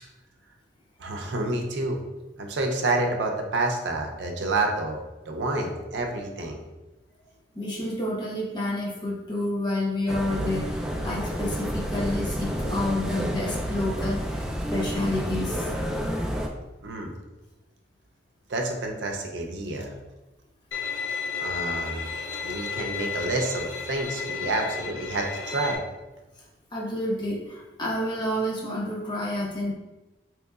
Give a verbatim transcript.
Me too. I'm so excited about the pasta, the gelato, the wine, everything. We should totally plan a food tour while we are there, like specifically seek out the best local specialities. Mm, that's a fantastic idea. Um, we can make a list of things we absolutely have to try. Absolutely. I will always want to try authentic